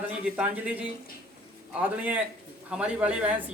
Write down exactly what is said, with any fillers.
आदरणीय गीतांजलि जी, आदरणीय हमारी बड़ी बहन